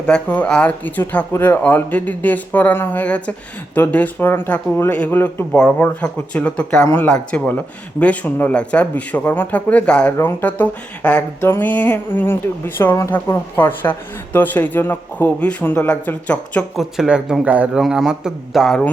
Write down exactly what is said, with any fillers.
দেখো আর কিছু ঠাকুরের অলরেডি ড্রেস পরানো হয়ে গেছে। তো ড্রেস পরানো ঠাকুরগুলো এগুলো একটু বড় বড় ঠাকুর ছিল। তো কেমন লাগছে বলো? বেশ সুন্দর লাগছে। আর বিশ্বকর্মা ঠাকুরের গায়ের রঙটা তো একদমই বিশ্বকর্মা ঠাকুর ফর্সা, তো সেই জন্য খুবই সুন্দর লাগছিলো, চকচক করছিলো একদম গায়ের রঙ। আমার তো দারুণ